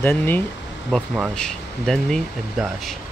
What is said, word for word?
دني ب اثناش، دني احداش.